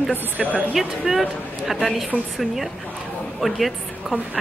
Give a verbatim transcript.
dass es repariert wird. Hat da nicht funktioniert. Und jetzt kommt